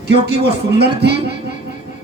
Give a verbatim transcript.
क्योंकि वो सुंदर थी